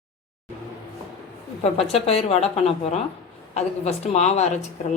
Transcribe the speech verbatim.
இப்போ பச்சை பயிறு வடை பண்ண போகிறோம். அதுக்கு ஃபஸ்ட்டு மாவை அரைச்சிக்கிறலாம்.